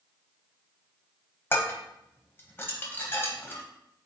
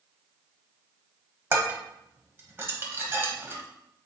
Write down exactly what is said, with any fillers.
(no speech)